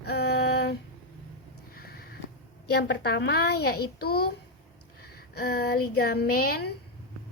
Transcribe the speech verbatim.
Uh, yang pertama yaitu uh, ligamen